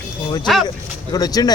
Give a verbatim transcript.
ఇక్కడ వచ్చిండు